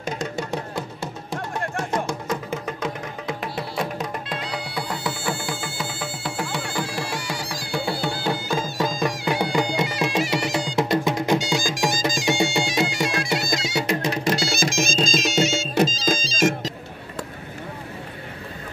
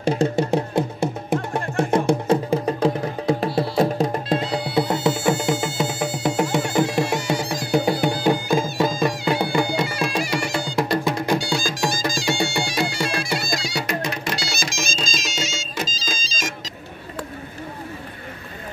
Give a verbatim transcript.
(no speech)